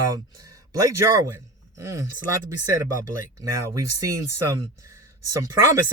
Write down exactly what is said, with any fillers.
Um, Blake Jarwin, mm, it's a lot to be said about Blake. Now, we've seen some some promise